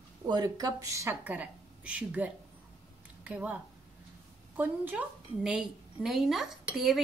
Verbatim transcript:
ஒரு கப் சர்க்கரை சுகர், ஓகேவா? கொஞ்சம் நெய், நெய்னா தேவை